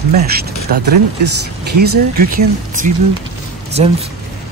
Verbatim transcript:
mashed. Da drin ist Käse, Gürkchen, Zwiebel, Senf,